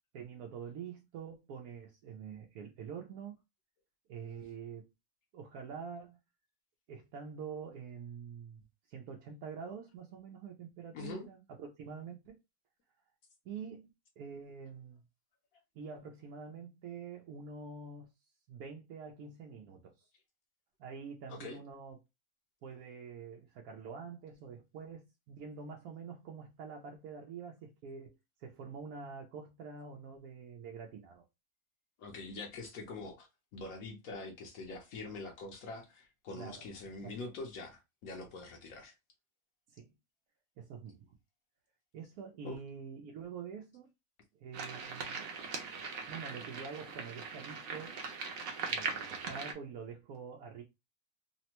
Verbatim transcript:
Teniendo todo listo, pones en eh, el, el horno. eh, Ojalá estando en ciento ochenta grados más o menos de Ujú. temperatura aproximadamente. Y, eh, y aproximadamente unos veinte a quince minutos. Ahí Ok, también uno puede sacarlo antes o después, viendo más o menos cómo está la parte de arriba, si es que se formó una costra o no de, de gratinado. ok, ya que esté como doradita y que esté ya firme la costra, con unos Claro, quince exacto. minutos ya, ya lo puedes retirar. Sí, esos mismos. Eso, Oh, y, y luego de eso, eh, bueno, lo que yo hago es cuando ya está listo, eh, lo salgo y lo dejo arriba